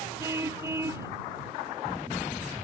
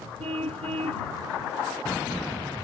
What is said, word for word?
(no speech)